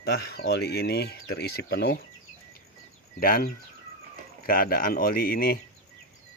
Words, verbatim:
Nah, oli ini terisi penuh dan keadaan oli ini